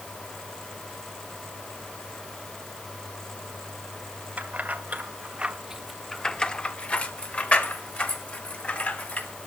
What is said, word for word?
(no speech)